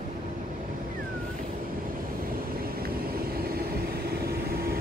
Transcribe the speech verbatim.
(no speech)